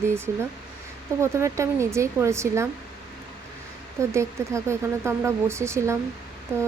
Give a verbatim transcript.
দিয়েছিল। তো প্রথমেরটা আমি নিজেই করেছিলাম। তো দেখতে থাকো। এখানে তো আমরা বসেছিলাম। তো